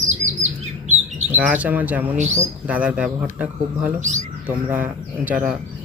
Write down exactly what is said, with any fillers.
গাছ আমার যেমনই হোক, দাদার ব্যবহারটা খুব ভালো। তোমরা যারা